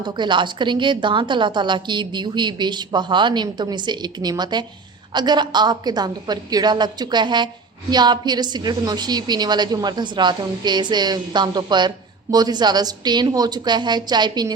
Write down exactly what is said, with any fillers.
दांतों का इलाज करेंगे। दांत अल्लाह ताला की दी हुई बेशबहा नेमतों में से एक नेमत है। अगर आपके दांतों पर कीड़ा लग चुका है या फिर सिगरेट नोशी पीने वाले जो मर्द हजरात हैं उनके दांतों पर बहुत ही ज़्यादा स्टेन हो चुका है, चाय पीने